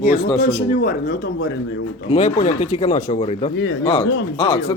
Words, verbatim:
Ні, ну той, що не варений, а там варений його там. Ну я зрозумів, ти тільки почав варити, так? Да? Ні, ні, а, вон, а це